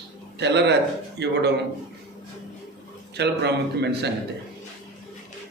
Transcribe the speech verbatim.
తెల్లరాతి ఇవ్వడం చాలా ప్రాముఖ్యమైన సంగతి.